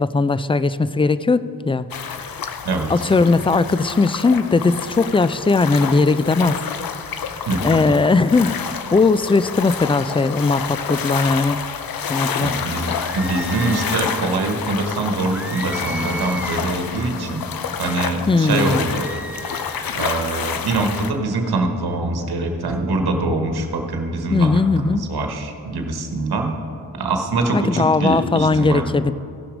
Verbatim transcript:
vatandaşlar geçmesi gerekiyor ya. Evet. Atıyorum mesela arkadaşım için dedesi çok yaşlı yani hani bir yere gidemez. Ee, o süreçte mesela şey onlar patladılar yani. Sonradan. Bizim işte kolaylık konusunda zorlukunda sonradan belirlediği için hani hmm. şey oldu. E, bir noktada bizim kanıtlamamız gereken burada doğmuş bakın bizim de hakkımız var gibisinden. Aslında çok belki dava falan gerekebilir.